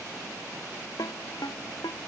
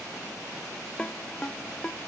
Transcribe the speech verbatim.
(no speech)